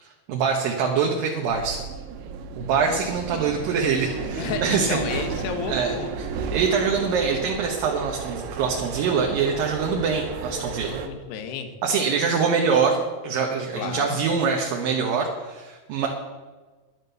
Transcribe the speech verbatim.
No Barça, ele tá doido pra ir pro Barça. O Barça que não tá doido por ele. Então, esse é o outro. É. Ele tá jogando bem, ele tá emprestado no Aston, pro Aston Villa e ele tá jogando bem no Aston Villa. Muito bem. Assim, ele já jogou melhor, já, claro. A gente já viu um Rashford melhor, mas...